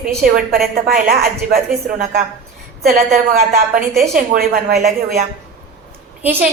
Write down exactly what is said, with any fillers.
मी शेवटपर्यंत पाहायला अजिबात विसरू नका। चला तर मग आता आपण इथे शेंगोळी बनवायला घेऊया। ही